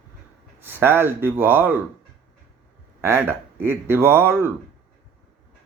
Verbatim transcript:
shall devolve, and it devolved